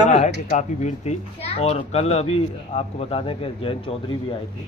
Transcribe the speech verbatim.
है कि काफ़ी भीड़ थी। और कल अभी आपको बता दें कि जयंत चौधरी भी आई थी।